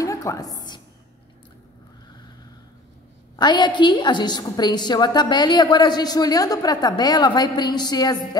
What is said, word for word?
na classe. Aí aqui a gente preencheu a tabela e agora a gente, olhando para a tabela, vai preencher as,